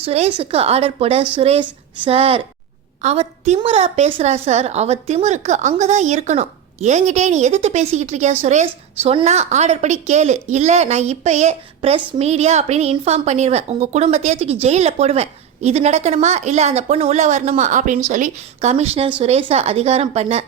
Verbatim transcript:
சுரேஷுக்கு order போட Suresh, sir அவ திமிரா பேசுகிறா சார், அவ திமிருக்கு அங்கே தான் இருக்கணும். என்கிட்டே நீ எதிர்த்து பேசிக்கிட்டு இருக்கியா சுரேஷ்? சொன்னால் ஆர்டர் படி கேளு, இல்லை நான் இப்போயே ப்ரெஸ் மீடியா அப்படின்னு இன்ஃபார்ம் பண்ணிடுவேன், உங்கள் குடும்பத்தையே தூக்கி ஜெயிலில் போடுவேன். இது நடக்கணுமா இல்லை அந்த பொண்ணு உள்ளே வரணுமா அப்படின்னு சொல்லி கமிஷனர் சுரேஷை அதிகாரம் பண்ண